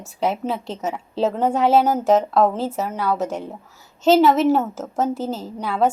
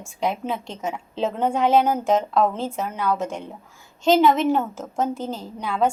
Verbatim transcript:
Subscribe नक्की करा. लग्न झाल्यानंतर अवनीचं नाव बदललं. हे नवीन नव्हतं, पण तिने नावाचं